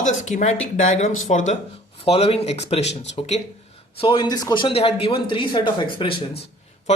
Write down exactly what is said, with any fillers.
the schematic diagrams for the following expressions. Okay, so in this question they had given three set of expressions.